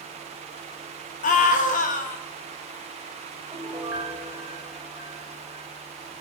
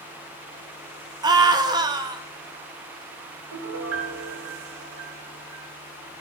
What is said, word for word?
(no speech)